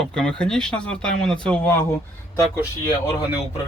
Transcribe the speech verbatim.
Коробка механічна, звертаємо на це увагу. Також є органи управління.